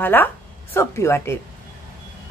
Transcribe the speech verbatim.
मला सोपी वाटेल.